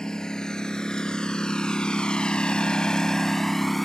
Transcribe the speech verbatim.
(no speech)